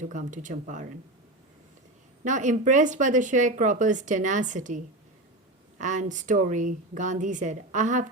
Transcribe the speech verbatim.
to come to Champaran. Now, impressed by the sharecropper's tenacity and story, Gandhi said, I have